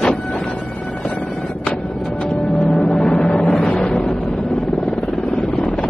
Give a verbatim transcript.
(no speech)